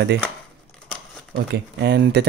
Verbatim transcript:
मध्ये. Okay and त्याच्या